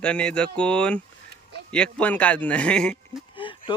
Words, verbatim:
त्याने जकून एक पण काज नाही.